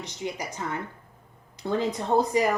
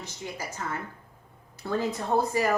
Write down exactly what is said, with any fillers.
industry at that time. Went into wholesale